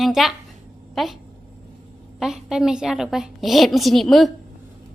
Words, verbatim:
ยังจ๊ะไปไปไปไม่จ้าเราไปเฮ็ดมันสิหนีบมือ